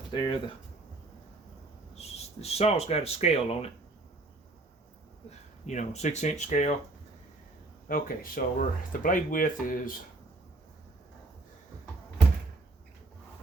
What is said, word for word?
There, the, the saw's got a scale on it. You know, six inch scale. Okay, so we're, the blade width is